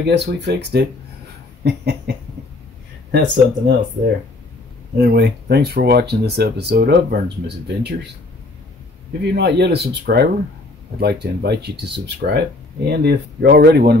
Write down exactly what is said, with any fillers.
I guess we fixed it. That's something else there. Anyway, thanks for watching this episode of Vern's Misadventures. If you're not yet a subscriber, I'd like to invite you to subscribe. And if you're already one of